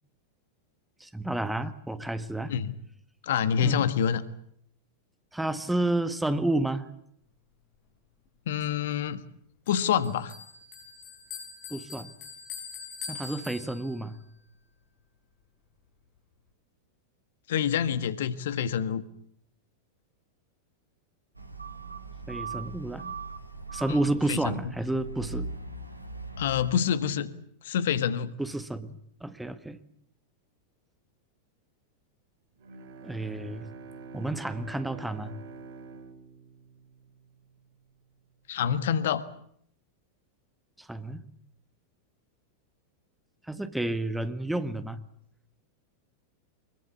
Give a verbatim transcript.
想到了哈，我开始啊。嗯，啊，你可以向我提问了。它是生物吗？嗯，不算吧。不算。像它是非生物吗？可以这样理解，对，是非生物。非生物啦，生物是不算啊，还是不是？呃，不是，不是，是非生物，不是生物。OK OK。诶，我们常看到它吗？常看到。常啊。它是给人用的吗？